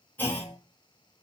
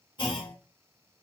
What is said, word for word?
(no speech)